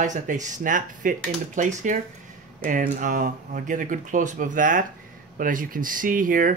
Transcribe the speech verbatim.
that they snap fit into place here, and uh, I'll get a good close-up of that. But as you can see here,